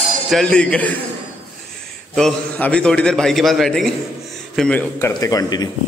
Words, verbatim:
चल ठीक है, तो अभी थोड़ी देर भाई के पास बैठेंगे, फिर करते कंटिन्यू।